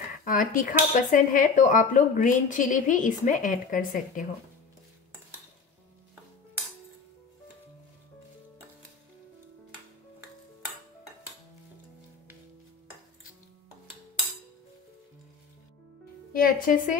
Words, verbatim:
तीखा पसंद है तो आप लोग ग्रीन चिली भी इसमें ऐड कर सकते हो। ये अच्छे से